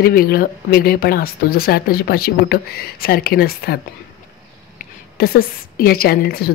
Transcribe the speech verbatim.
तरी वेगळं वेगळेपणा असतो. जसं हाताची पाची बोटं सारखे नसतात, तसंच या चॅनलचं